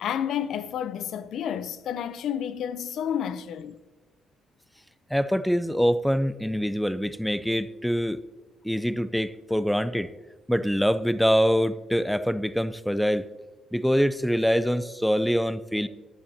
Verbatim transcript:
And when effort disappears, connection weakens so naturally. Effort is often invisible, which make it uh, easy to take for granted. But love without uh, effort becomes fragile because it relies on solely on feeling.